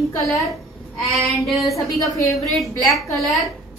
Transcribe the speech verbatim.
colour and सभी का favourite black colour